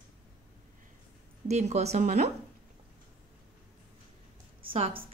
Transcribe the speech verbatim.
దీనికోసం మనం సాక్స్